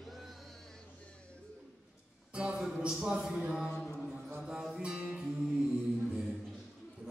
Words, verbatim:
Κάθε προσπάθεια μου μια καταδίκη είναι.